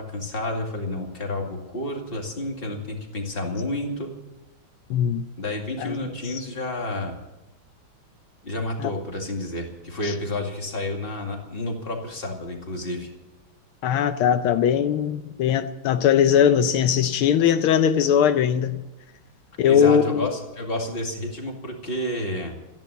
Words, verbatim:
cansado, eu falei, não, eu quero algo curto, assim, que eu não tenho que pensar muito. Uhum. Daí vinte Às minutinhos vezes. já já matou, por assim dizer. Que foi o episódio que saiu na, na- no próprio sábado, inclusive. Ah, tá, tá bem, bem atualizando, assim, assistindo e entrando no episódio ainda. Exato, eu Eu, gosto, eu gosto desse ritmo porque